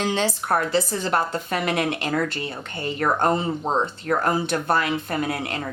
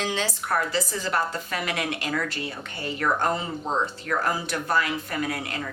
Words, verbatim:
In this card, this is about the feminine energy, okay? Your own worth, your own divine feminine energy.